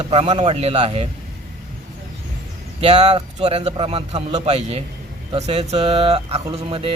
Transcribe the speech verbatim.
प्रमाण वाढलेलं आहे, त्या चोऱ्यांचं प्रमाण थांबलं पाहिजे। तसेच अकलूजमध्ये